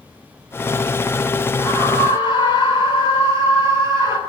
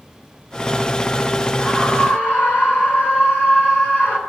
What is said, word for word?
(no speech)